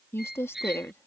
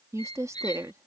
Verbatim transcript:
Eustace stared.